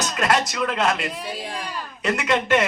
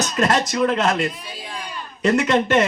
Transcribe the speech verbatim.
Scratch కూడా కాలేదు. ఎందుకంటే